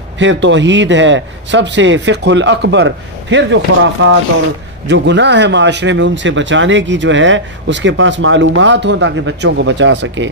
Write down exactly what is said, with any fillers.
फिर तौहीद है सबसे फ़िक़्हुल अकबर, फिर जो खुराफात और जो गुनाह है माशरे में उनसे बचाने की जो है उसके पास मालूमात हो ताकि बच्चों को बचा सके।